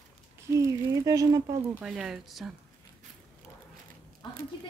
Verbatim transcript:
Киви даже на полу валяются. А какие-то